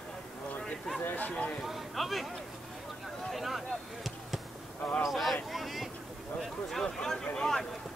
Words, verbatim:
Get possession. Elby! Hang on. Oh, man. That was quick look.